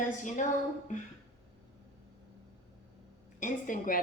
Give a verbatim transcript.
Because, you know, instant gratification.